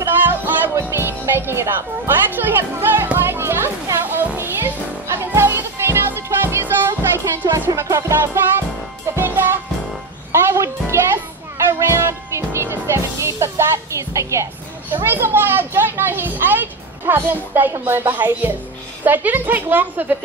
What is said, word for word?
I would be making it up. I actually have no idea how old he is. I can tell you the females are twelve years old. They came to us from a crocodile farm. The Binda, I would guess around fifty to seventy, but that is a guess. The reason why I don't know his age happens, they can learn behaviours. So it didn't take long for the